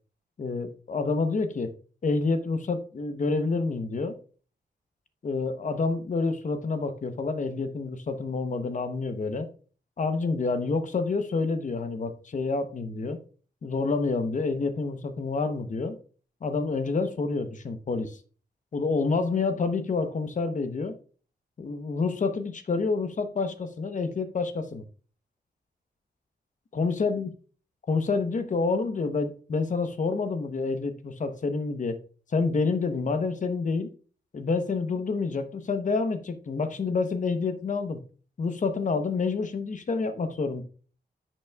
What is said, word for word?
E, adama diyor ki ehliyet ruhsat e, görebilir miyim diyor. E, adam böyle suratına bakıyor falan, ehliyetin ruhsatının olmadığını anlıyor böyle. Abicim diyor, hani yoksa diyor söyle diyor, hani bak şey yapmayayım diyor. Zorlamayalım diyor. Ehliyetin ruhsatın var mı diyor. Adam önceden soruyor, düşün, polis. O da olmaz mı ya? Tabii ki var komiser bey diyor. Ruhsatı bir çıkarıyor. Ruhsat başkasının, ehliyet başkasının. Komiser komiser de diyor ki oğlum diyor, ben, ben sana sormadım mı diyor, ehliyet ruhsat senin mi diye. Sen benim dedin. Madem senin değil, e, ben seni durdurmayacaktım. Sen devam edecektin. Bak şimdi ben senin ehliyetini aldım. Ruhsatını aldım. Mecbur şimdi işlem yapmak zorundayım.